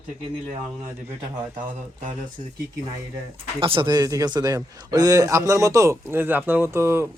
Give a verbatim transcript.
থেকে নিলে আমার মনে হয় যে বেটার হয়, তাহলে তাহলে হচ্ছে কি কি নাই এটা। আচ্ছা ঠিক আছে, দেখেন ওই যে আপনার মতো এই যে আপনার মতো